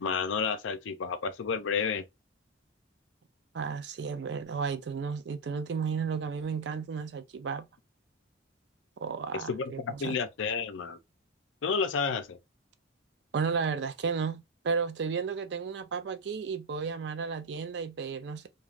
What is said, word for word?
Mano, la salchipapa es súper breve. Ah, sí, es verdad. Ay, tú no, y tú no te imaginas lo que a mí me encanta una salchipapa. Oh, Es ah, súper qué fácil de cosa. hacer, hermano. Tú no lo sabes hacer. Bueno, la verdad es que no. Pero estoy viendo que tengo una papa aquí y puedo llamar a la tienda y pedir, no sé,